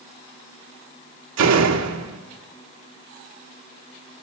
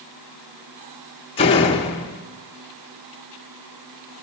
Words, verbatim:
(no speech)